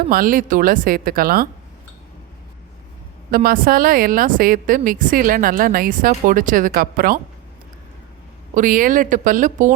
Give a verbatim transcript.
மல்லித்தூளை சேர்த்துக்கலாம். இந்த மசாலா எல்லாம் சேர்த்து மிக்சியில் நல்லா நைஸாக பொடிச்சதுக்கப்புறம் ஒரு ஏழு எட்டு பல்லு பூ